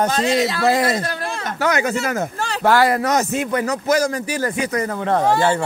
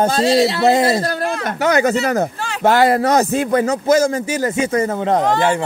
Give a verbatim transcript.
Sí, pues. No, cocinando. Vaya, no, sí, pues no puedo mentirle, sí estoy enamorada. Ya,